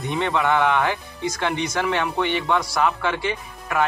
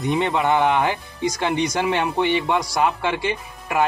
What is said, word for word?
धीमे बढ़ा रहा है। इस कंडीशन में हमको एक बार साफ करके ट्राई